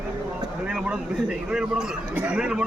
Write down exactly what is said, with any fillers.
ఇరవై వేల మూడు వందలు ఇరవై వేల మూడు వందలు ఇరవై వేల మూడు